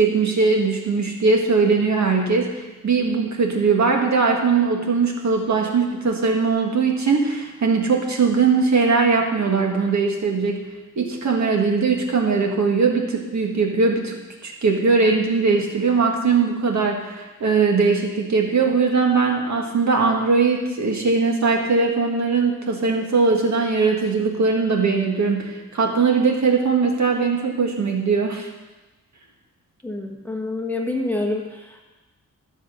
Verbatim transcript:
yetmişe düşmüş diye söyleniyor herkes. Bir bu kötülüğü var. Bir de iPhone'un oturmuş, kalıplaşmış bir tasarım olduğu için hani çok çılgın şeyler yapmıyorlar bunu değiştirecek. İki kamera değil de üç kamera koyuyor. Bir tık büyük yapıyor, bir tık küçük yapıyor. Rengini değiştiriyor. Maksimum bu kadar e, değişiklik yapıyor. Bu yüzden ben aslında Android şeyine sahip telefonların tasarımsal açıdan yaratıcılıklarını da beğeniyorum. Katlanabilir telefon mesela benim çok hoşuma gidiyor. Hmm, anladım ya, bilmiyorum.